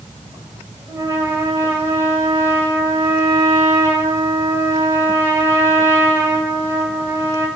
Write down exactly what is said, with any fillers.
(no speech)